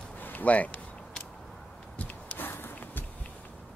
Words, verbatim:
length.